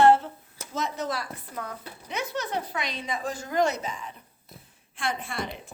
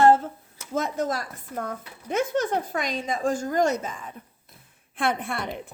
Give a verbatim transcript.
Of What the Wax Moth. This was a frame that was really bad. Hadn't had it.